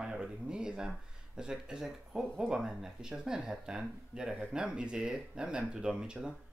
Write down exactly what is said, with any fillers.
kanyarodik, nézem, ezek, ezek ho, hova mennek? És ez Manhattan, gyerekek, nem izé, nem nem tudom micsoda.